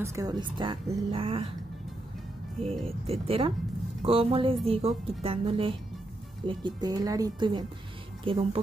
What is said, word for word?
Nos quedó lista la eh, tetera. Como les digo, quitándole, le quité el arito y bien, quedó un poco